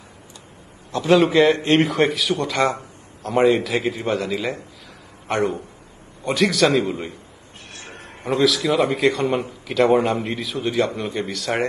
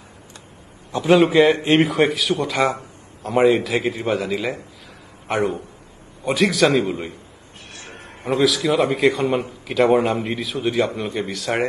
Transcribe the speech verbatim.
আপোনালোকে এই বিষয়ে কিছু কথা আমাৰ এই অধ্যায়কেইটিৰ পৰা জানিলে আৰু অধিক জানিবলৈ আপোনালোকৰ স্ক্ৰীনত আমি কেইখনমান কিতাপৰ নাম দি দিছো যদি আপোনালোকে বিচাৰে